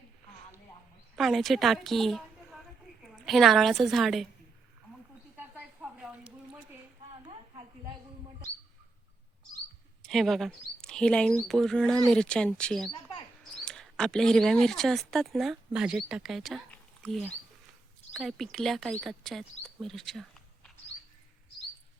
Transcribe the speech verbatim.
पाण्याची टाकी, हे नारळाचं झाड आहे. हे बघा, ही लाईन पूर्ण मिरच्यांची आहे. आपल्या हिरव्या मिरच्या असतात ना भाजीत टाकायच्या, ती आहे. काही पिकल्या काही कच्च्या आहेत मिरच्या.